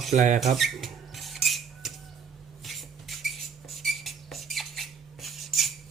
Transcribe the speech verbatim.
แปลครับ